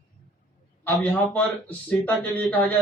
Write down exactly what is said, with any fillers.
अब यहाँ पर सीता के लिए कहा गया